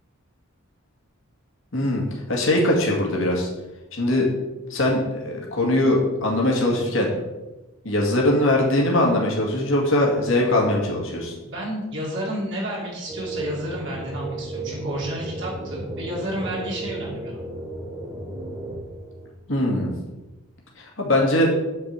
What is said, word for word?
Hımm. Ha, şey kaçıyor burada biraz. Şimdi sen, eee, konuyu anlamaya çalışırken yazarın verdiğini mi anlamaya çalışıyorsun yoksa zevk almaya mı çalışıyorsun? Hımm. Ha, bence